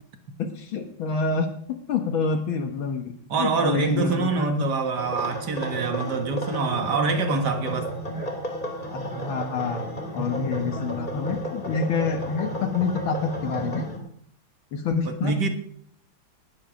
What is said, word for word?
हाँ, होती है मतलब। और और एक दो सुनो ना, मतलब अब अब अच्छे लगे, मतलब जोक सुनो, और है क्या कौन सा आपके पास? हाँ हाँ, और भी अभी सुन रहा था मैं। एक है पत्नी की ताकत के बारे में। इसको देखना। पत्नी की